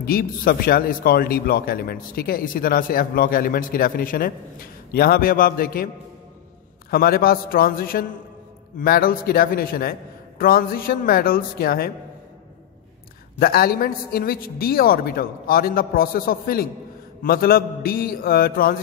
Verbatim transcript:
D सब shell is called D block elements, ठीक है। इसी तरह से एफ ब्लॉक एलिमेंट्स की डेफिनेशन है। यहाँ पे अब आप देखें हमारे पास ट्रांजिशन मेटल्स की डेफिनेशन है। ट्रांजिशन मेटल्स क्या है? The elements in which D orbital are in the process of filling, मतलब डी ट्रांजिशन